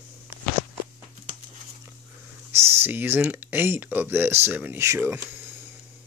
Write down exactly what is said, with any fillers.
Season eight of That seventies Show.